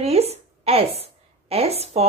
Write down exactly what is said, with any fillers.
is S. S for